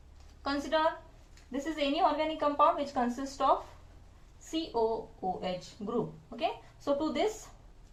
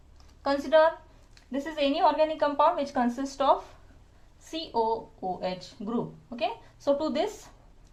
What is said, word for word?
Consider this is any organic compound which consists of C O O H group. Okay, so to this